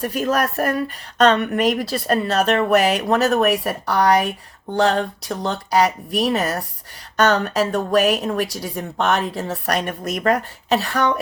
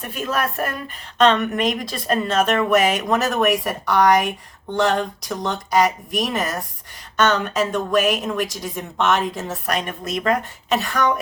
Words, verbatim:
philosophy lesson, um, maybe just another way, one of the ways that I love to look at Venus um, and the way in which it is embodied in the sign of Libra and how